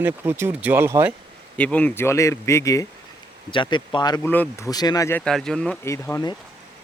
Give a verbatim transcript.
এখানে প্রচুর জল হয় এবং জলের বেগে যাতে পারগুলো ধসে না যায় তার জন্য এই ধরনের